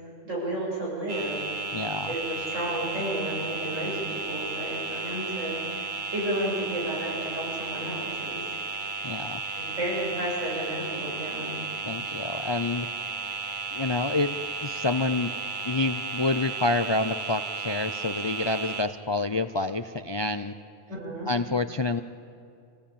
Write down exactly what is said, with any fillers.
the will to live Yeah. is a strong thing, I think, in most people, so for him to be willing to give that up to help someone else is Yeah. very impressive and commendable, yeah. Thank you, and, you know, it someone he would require round-the-clock care so that he could have his best quality of life, and unfortunately